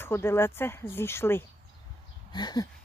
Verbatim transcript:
сходили, а це зійшли.